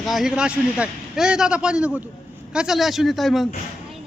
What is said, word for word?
इकडं अश्विनीताई, ए दादा पाणी नको तू, काय चाललंय अश्विनीताई मग?